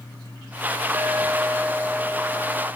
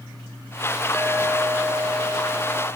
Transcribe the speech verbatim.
(no speech)